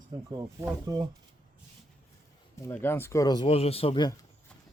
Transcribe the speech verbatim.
Jestem koło płotu. Elegancko rozłożę sobie